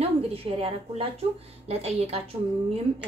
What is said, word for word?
ነው እንግዲህ ሼር ያረኩላችሁ ለጠየቃችሁኝም